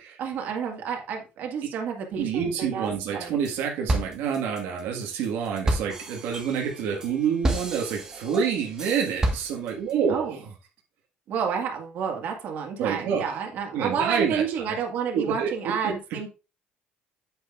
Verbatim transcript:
I I don't know if I I I just don't have the The patience, I YouTube guess, one's like but twenty seconds. I'm like, no, no, no, this is too long. It's like, but when I get to the Hulu one, that was like three minutes. I'm like, Oh. whoa, Whoa, I have whoa, that's a long like, time. oh, Yeah. I'm I, gonna well, I'm die in that binging. I time. don't want to be watching ads. Think